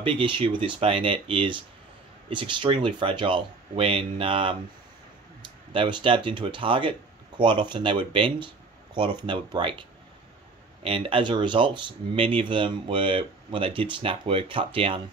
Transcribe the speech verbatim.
A big issue with this bayonet is it's extremely fragile. When um, they were stabbed into a target, quite often they would bend, quite often they would break. And as a result, many of them were, when they did snap, were cut down